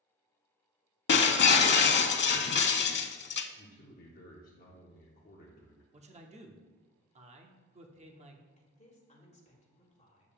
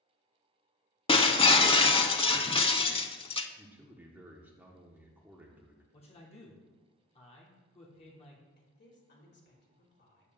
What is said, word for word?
Utility varies not only according to the. What should I do? I, who have paid my. At this unexpected reply,